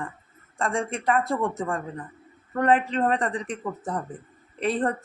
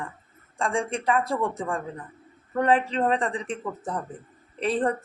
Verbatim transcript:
তাদেরকে টাচও করতে পারবে না, পোলাইটলিভাবে তাদেরকে করতে হবে। এই হচ্ছে